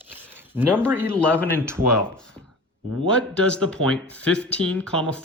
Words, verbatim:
Number eleven and twelve. What does the point fifteen comma